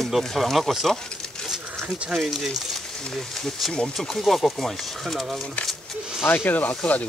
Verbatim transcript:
너 밥 안 갖고 왔어? 한참 이제 이제 너 짐 엄청 큰 거 갖고 왔구만. 커 나가구나. 아, 걔도 안 커가지고.